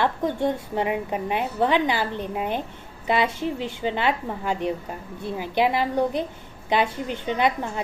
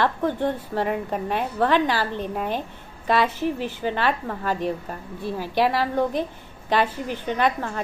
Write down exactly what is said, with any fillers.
आपको जो स्मरण करना है वह नाम लेना है काशी विश्वनाथ महादेव का। जी हाँ, क्या नाम लोगे? काशी विश्वनाथ महादेव